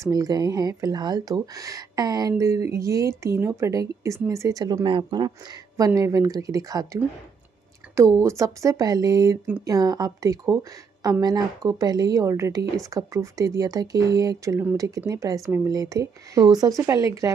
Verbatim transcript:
मिल गए हैं फ़िलहाल तो। एंड ये तीनों प्रोडक्ट इसमें से चलो मैं आपको ना वन बाई वन करके दिखाती हूँ। तो सबसे पहले आप देखो, अब मैंने आपको पहले ही ऑलरेडी इसका प्रूफ दे दिया था कि ये एक्चुअली मुझे कितने प्राइस में मिले थे। तो सबसे पहले ग्रैब